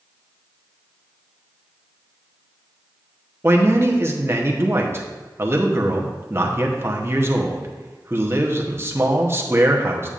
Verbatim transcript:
Why, Nanny is Nanny Dwight, a little girl, not yet five years old, who lives in a small square house